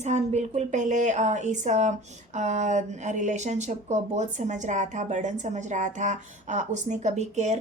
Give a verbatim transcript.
इंसान बिल्कुल पहले इस रिलेशनशिप को बोझ समझ रहा था, बर्डन समझ रहा था, उसने कभी केयर